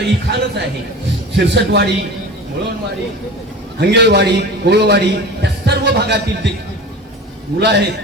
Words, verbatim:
ही खानच आहे. शिरसटवाडी, मुळवणवाडी, हंगेळवाडी, कोळवाडी या सर्व भागातील जे मुलं आहेत